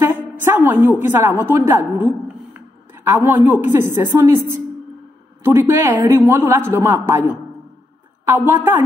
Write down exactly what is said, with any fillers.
fẹ́ sáwọn yìí ò kí sára àwọn tó ń dàlúrú àwọn yìí ò kí ṣe secessionist torí pé ẹ rí wọn lò láti lọ máa pààyàn àwa tá